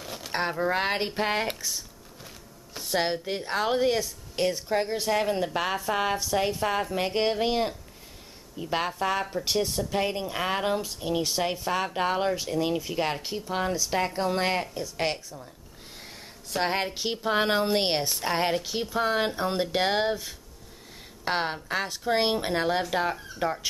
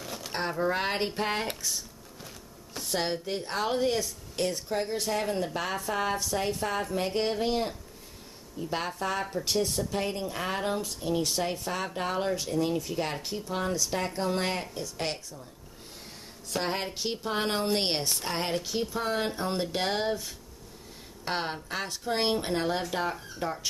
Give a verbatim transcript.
our variety packs. So th all of this is Kroger's having the Buy Five, Save Five mega event. You buy five participating items and you save five dollars, and then if you got a coupon to stack on that, it's excellent. So I had a coupon on this. I had a coupon on the Dove uh, ice cream, and I love dark, dark chocolate.